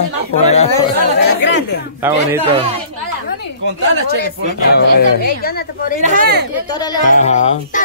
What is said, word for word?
Está bonito. Contala, che. Ey, Jonathan, por ahí.